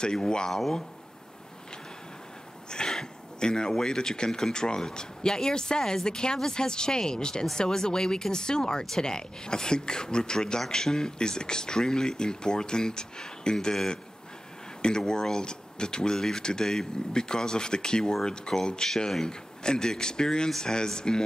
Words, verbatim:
say wow in a way that you can't control it. Yair says the canvas has changed, and so is the way we consume art today. I think reproduction is extremely important in the in the world that we live today because of the keyword called sharing. And the experience has more